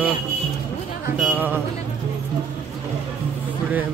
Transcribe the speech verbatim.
पुढे